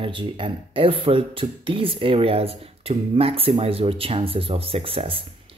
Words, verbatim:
energy and effort to these areas to maximize your chances of success.